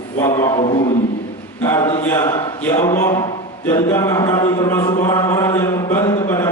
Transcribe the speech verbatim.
wal maqbuli. Artinya, ya Allah, jadikanlah kami termasuk orang-orang yang kembali kepada